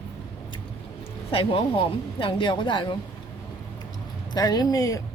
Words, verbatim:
ใส่หัวหอมอย่างเดียวก็ได้มั้งแต่อันนี้มี